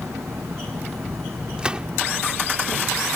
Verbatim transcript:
(no speech)